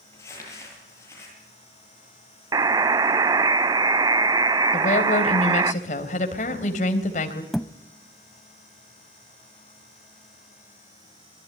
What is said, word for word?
The railroad in New Mexico had apparently drained the bank.